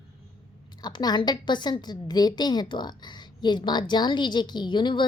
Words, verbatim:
अपना hundred percent देते हैं तो ये बात जान लीजिए कि यूनिवर्स